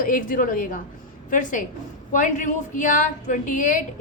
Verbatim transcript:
तो एक ज़ीरो लगेगा। फिर से पॉइंट रिमूव किया, ट्वेंटी एट